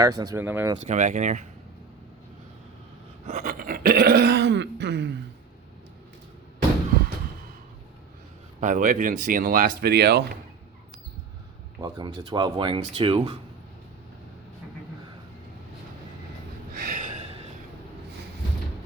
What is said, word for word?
Since we nobody wants to come back in here. By the way, if you didn't see in the last video, welcome to twelve Wings two.